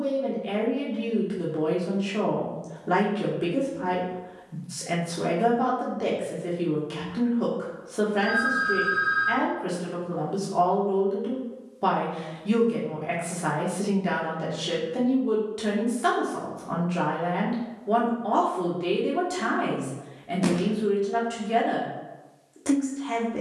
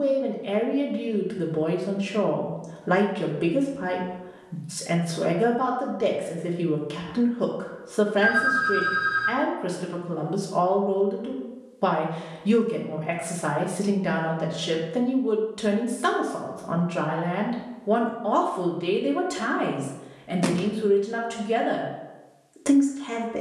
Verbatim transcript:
Wave an airy adieu to the boys on shore. Light your biggest pipe and swagger about the decks as if you were Captain Hook, Sir Francis Drake, and Christopher Columbus all rolled into. Why, you'll get more exercise sitting down on that ship than you would turning somersaults on dry land. One awful day they were ties, and names were written up together. Things have been.